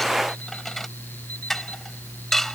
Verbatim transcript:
(no speech)